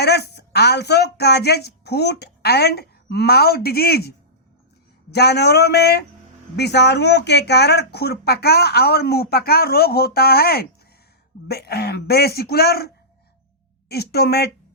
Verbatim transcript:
Virus also causes foot and mouth disease. जानवरों में विषाणुओं के कारण खुरपका और मुंहपका रोग होता है। वेसिकुलर स्टोमेट